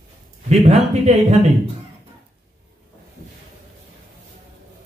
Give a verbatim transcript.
বিভ্রান্তিটা এখানেই।